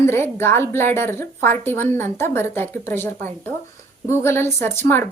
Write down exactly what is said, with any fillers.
ಅಂದರೆ ಗಾಲ್ bladder forty one ಅಂತ ಬರುತ್ತೆ ಅಕ್ಯುಪ್ರೆಷರ್ ಪಾಯಿಂಟು. ಗೂಗಲಲ್ಲಿ ಸರ್ಚ್ ಮಾಡ್ಬೋದು.